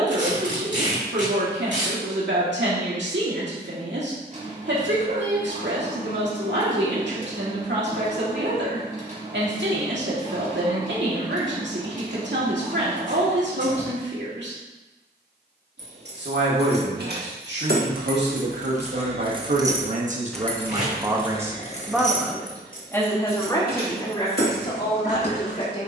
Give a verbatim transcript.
for Lord Kentford was about ten years senior to Phineas, had frequently expressed the most lively interest in the prospects of the other, and Phineas had felt that in any emergency he could tell his friend all his hopes and fears. So I avoided him, shrinking close to the curbstone by furtive glances directing my progress. Bottom of it, as it has a right to be in reference to all matters affecting